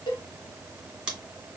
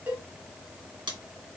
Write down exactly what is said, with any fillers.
(no speech)